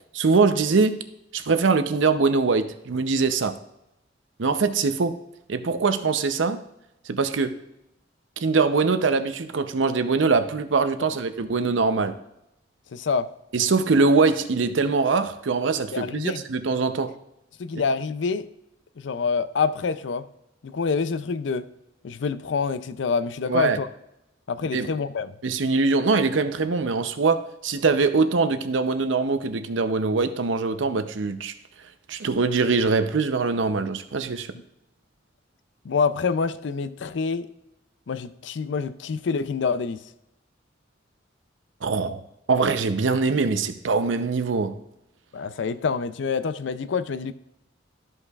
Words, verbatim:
Souvent, je disais, je préfère le Kinder Bueno White. Je me disais ça. Mais en fait, c'est faux. Et pourquoi je pensais ça? C'est parce que Kinder Bueno, tu as l'habitude quand tu manges des Bueno, la plupart du temps, c'est avec le Bueno normal. C'est ça. Et sauf que le White, il est tellement rare qu'en vrai, ça te Il est fait plaisir, c'est arrivé. de temps en temps. Surtout qu'il est arrivé, genre, euh, après, tu vois. Du coup, il y avait ce truc de je vais le prendre, et cetera. Mais je suis d'accord avec Ouais. toi. Après, il est très Et- bon quand même. mais c'est une illusion. Non, il est quand même très bon, mais en soi, si tu avais autant de Kinder Bueno normaux que de Kinder Bueno White, t'en mangeais autant, bah tu, tu, tu te redirigerais plus vers le normal, j'en suis presque sûr. Bon, après, moi, je te mettrais. Moi, j'ai ki- moi, je kiffais le Kinder Delice. Oh, en vrai, j'ai bien aimé, mais c'est pas au même niveau. Bah, ça éteint, mais tu attends, tu m'as dit quoi? Tu m'as dit.